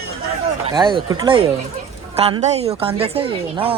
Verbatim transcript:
काय कुठला आहे कांदा आहे कांद्याचा आहे ना.